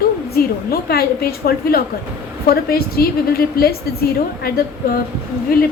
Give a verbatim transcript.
to zero. No page fault will occur. For a page three, we will replace the zero at the uh, we will